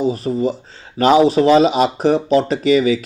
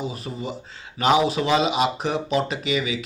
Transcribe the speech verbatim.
ਉਸ ਨਾ ਉਸ ਵੱਲ ਅੱਖ ਪੁੱਟ ਕੇ ਵੇਖੀ